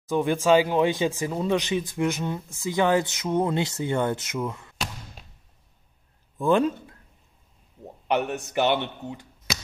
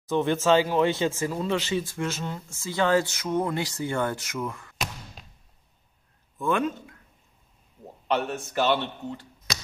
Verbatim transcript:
So, wir zeigen euch jetzt den Unterschied zwischen Sicherheitsschuh und Nicht-Sicherheitsschuh. Und? Alles gar nicht gut.